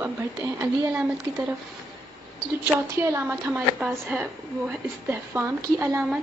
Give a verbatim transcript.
अब बढ़ते हैं अगली अलामत की तरफ। तो जो चौथी अलामत हमारे पास है वो है इस्तेफ़ाम की अलामत।